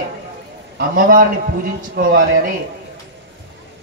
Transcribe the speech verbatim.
అమ్మవారిని పూజించుకోవాలి అని